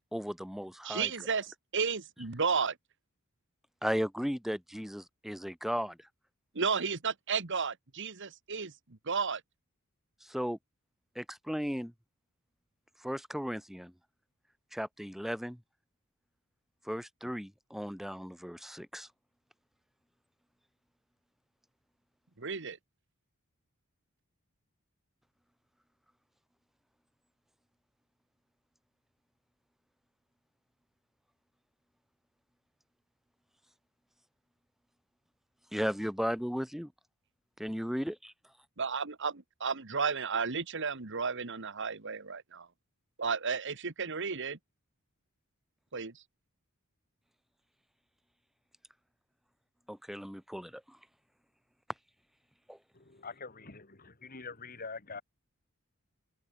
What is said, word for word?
over the Most High Jesus God. is God. I agree that Jesus is a God. No, he's not a God. Jesus is God. So explain First Corinthians chapter eleven, verse three on down to verse six. Read it. You have your Bible with you? Can you read it? But I'm I'm I'm driving. I literally am driving on the highway right now. But if you can read it, please. Okay, let me pull it up. I can read it. If you need a reader, I got